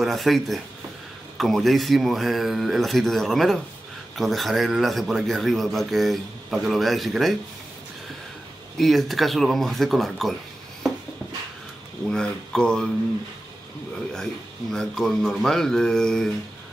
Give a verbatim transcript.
El aceite, como ya hicimos el, el aceite de romero, que os dejaré el enlace por aquí arriba para que, para que lo veáis si queréis. Y en este caso lo vamos a hacer con alcohol. Un alcohol, un alcohol normal de